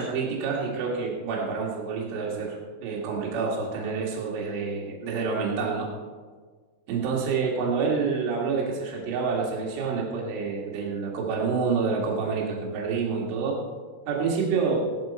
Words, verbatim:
críticas y creo que, bueno, para un futbolista debe ser eh, complicado sostener eso desde, desde lo mental, ¿no? Entonces, cuando él habló de que se retiraba de la selección después de, de la Copa del Mundo, de la Copa América que perdimos y todo, al principio